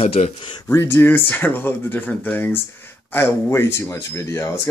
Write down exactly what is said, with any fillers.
Had to redo several of the different things. I have way too much video. It's